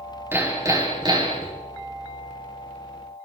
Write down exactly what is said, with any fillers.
(no speech)